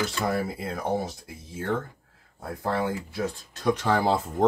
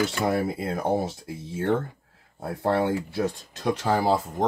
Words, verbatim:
First time in almost a year. I finally just took time off of work.